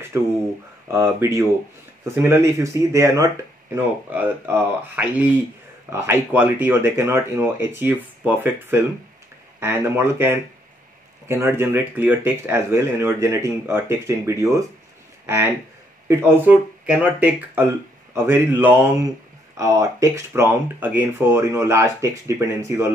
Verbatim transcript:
to uh, video. So similarly, if you see, they are not, you know, uh, uh, highly uh, high quality, or they cannot, you know, achieve perfect film, and the model can cannot generate clear text as well, and you are generating uh, text in videos, and it also cannot take a, a very long uh, text prompt again for, you know, large text dependencies or